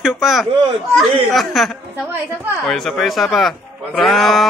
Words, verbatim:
Yung pa. Good. Isa pa, isa pa. O, isa pa, isa pa. Round.